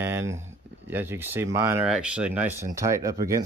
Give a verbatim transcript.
And as you can see, mine are actually nice and tight up against